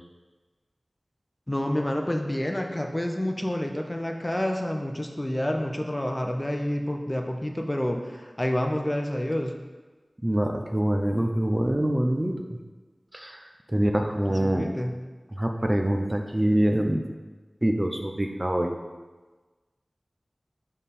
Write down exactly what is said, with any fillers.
No, mi hermano, pues bien, acá pues mucho boleto acá en la casa, mucho estudiar, mucho trabajar de ahí po- de a poquito, pero ahí vamos, gracias a Dios. Nada, qué bueno, qué bueno, bonito. Tenía como Excelente. una pregunta aquí bien filosófica hoy.